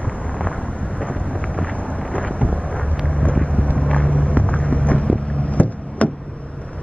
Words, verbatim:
(no speech)